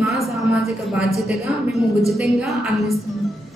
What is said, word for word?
మా సామాజిక బాధ్యతగా మేము ఉచితంగా అందిస్తున్నాం.